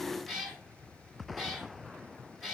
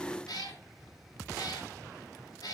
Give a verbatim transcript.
(no speech)